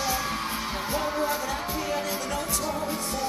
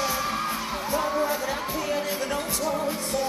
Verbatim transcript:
Come right back here, nigga, no choice.